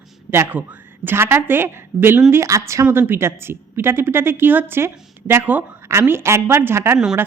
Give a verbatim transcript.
দেখো ঝাঁটাতে বেলুন দিয়ে আচ্ছা মতন পিটাচ্ছি, পিটাতে পিটাতে কি হচ্ছে দেখো, আমি একবার ঝাঁটার নোংরা